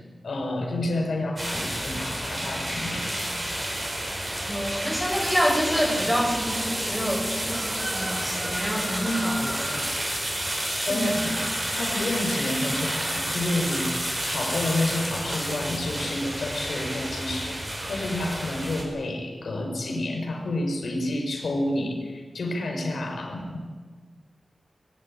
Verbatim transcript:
呃，就现在在药。嗯，那像那个药就是比较只有还要很好，真的，它不用几年的，就是好多的那些考试官就是有在确认技术，但是它可能就每隔几年它会随机抽你，就看一下啊。